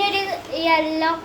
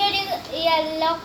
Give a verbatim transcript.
yellow